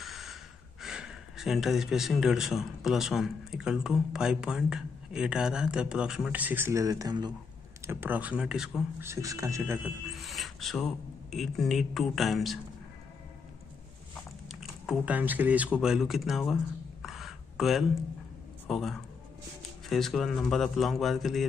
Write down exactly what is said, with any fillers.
Centre spacing डेढ़ सौ plus one equal to five point eight आ रहा है, तो अप्रॉक्सीमेट सिक्स ले लेते हैं हम लोग। अप्रॉक्सीमेट इसको सिक्स कंसिडर कर। So it need two times, two times के लिए इसको वैल्यू कितना होगा, ट्वेल्व होगा। फिर इसके बाद नंबर ऑफ लॉन्ग बार के लिए